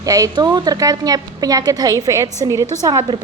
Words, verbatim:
yaitu terkait penyakit H I V AIDS sendiri itu sangat berbeda